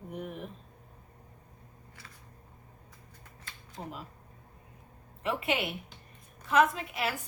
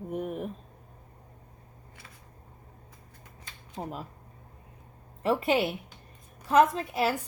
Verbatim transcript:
Ugh. Hold on. Okay. Cosmic Ancestors.